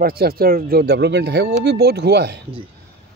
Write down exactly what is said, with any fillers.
Infrastructure जो development है वो भी बहुत हुआ है जी।